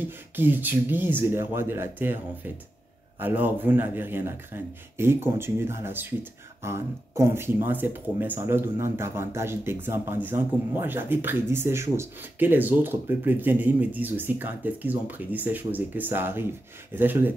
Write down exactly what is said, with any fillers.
qui utilise les rois de la terre en fait. Alors vous n'avez rien à craindre. Et il continue dans la suite en confirmant ses promesses, en leur donnant davantage d'exemples, en disant que moi j'avais prédit ces choses, que les autres peuples viennent et ils me disent aussi quand est-ce qu'ils ont prédit ces choses et que ça arrive. Et ces choses,